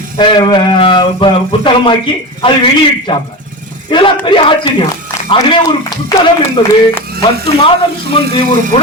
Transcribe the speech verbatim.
புத்தகமாக்கி அது வெளியிட்டாங்க. இதெல்லாம் பெரிய ஆச்சரியம். ஆகவே ஒரு புத்தகம் என்பது பத்து மாதம் சுமந்து ஒரு